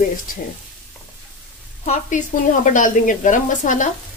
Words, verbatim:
Paste है। Half tea spoon यहाँ पर डाल देंगे गरम मसाला